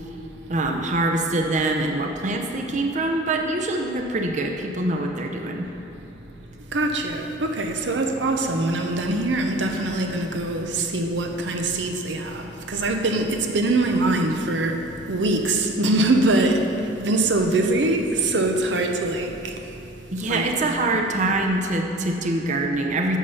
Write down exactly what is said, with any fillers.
um, harvested them and what plants they came from, but usually they're pretty good. People know what they're doing. Gotcha. Okay, so that's awesome. When I'm done here, I'm definitely going to go see what kind of seeds they have. Because I've been, it's been in my mind for weeks, but I've been so busy, so it's hard to like... Yeah, it's a hard time to, to do gardening. Everything